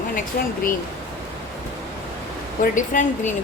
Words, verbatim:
next one green. ஒரு different green